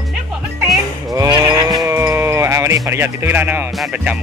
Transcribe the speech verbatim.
เนื้อหัวมันเต็มโอ้เอาวันนี้ขออนุญาตพี่ตุ้ยแล้วเนาะร้านประจำ